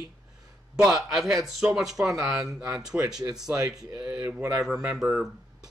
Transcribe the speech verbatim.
But I've had so much fun on, on Twitch. It's like uh, what I remember